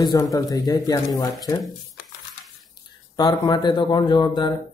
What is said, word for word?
Horizontal થઈ જાય ત્યારની વાત છે. ટોર્ક માટે તો કોણ જવાબદાર?